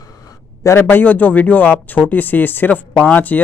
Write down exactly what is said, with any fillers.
प्यारे भाइयों, जो वीडियो आप छोटी सी सिर्फ पाँच या